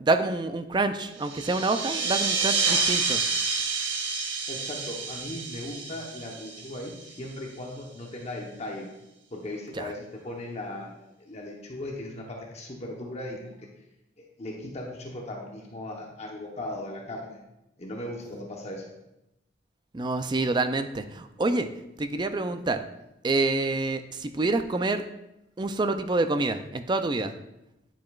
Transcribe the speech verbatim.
da como un, un crunch, aunque sea una hoja, da como un crunch distinto. Exacto, a mí me gusta la lechuga ahí siempre y cuando no tenga el tallo, porque viste que a veces te ponen la, la lechuga y tienes una parte que es súper dura y como que eh, le quita mucho protagonismo a- al bocado, a la carne. Y no me gusta cuando pasa eso. No, sí, totalmente. Oye, te quería preguntar, eh, si pudieras comer un solo tipo de comida en toda tu vida,